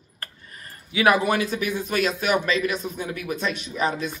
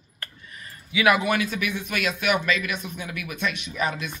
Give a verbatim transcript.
You know, going into business for yourself, maybe that's what's going to be what takes you out of this